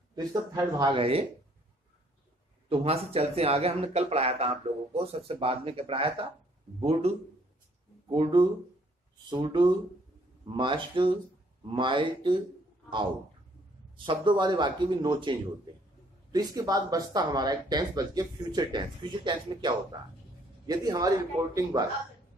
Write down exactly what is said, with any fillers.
तो इसका थर्ड भाग है ये। तो वहां से चलते आगे, हमने कल पढ़ाया था आप लोगों को, सबसे बाद में क्या पढ़ाया था, would, could, should, must, might, out, शब्दों वाले वाक्य भी नो चेंज होते हैं। तो इसके बाद बचता हमारा एक टेंस बच गया, फ्यूचर टेंस। फ्यूचर टेंस में क्या होता है, यदि हमारी रिपोर्टिंग वर्ब